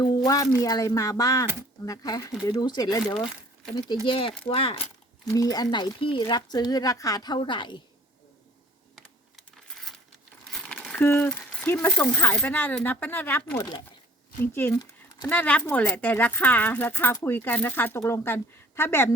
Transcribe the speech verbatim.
ดูว่ามีอะไรมาบ้างนะคะเดี๋ยวดูเสร็จแล้วเดี๋ยวก็จะแยกว่ามีอันไหนที่รับซื้อราคาเท่าไหร่คือที่มาส่งขายป้านาเลยนะป้านารับหมดแหละจริงๆป้านารับหมดแหละแต่ราคาราคาคุยกันราคาตกลงกันถ้าแบบ